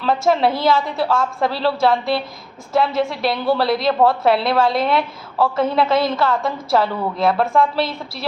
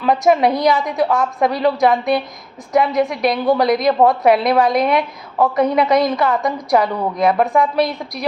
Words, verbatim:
मच्छर नहीं आते तो आप सभी लोग जानते हैं इस टाइम जैसे डेंगू मलेरिया बहुत फैलने वाले हैं और कहीं ना कहीं इनका आतंक चालू हो गया। बरसात में ये सब चीज़ें